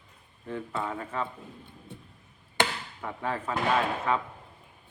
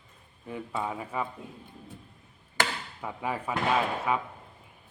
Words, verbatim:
เดินป่านะครับตัดได้ฟันได้นะครับ